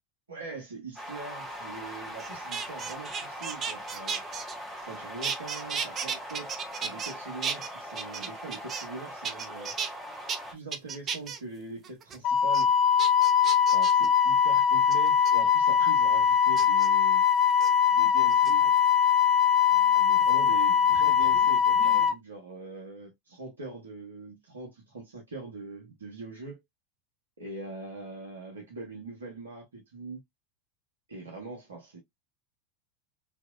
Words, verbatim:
Ouais, c'est histoire, c'est après c'est une histoire vraiment poussée quoi, ça ça dure longtemps, ça transporte, tu des quêtes secondaires qui sont des fois les quêtes secondaires sont même, heu, plus intéressantes que les quêtes principales. Enfin, c'est hyper complet et en plus après ils ont rajouté des des D L C, ah mais vraiment des vrais D L C quoi, qui rajoutent genre, heu, trente heures de trente ou trente-cinq heures de de vie au jeu et heu, avec même une nouvelle map et tout et vraiment enfin c'est